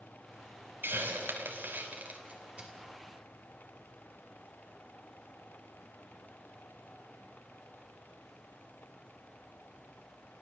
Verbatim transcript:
(no speech)